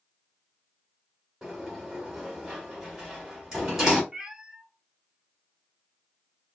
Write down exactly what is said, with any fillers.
(no speech)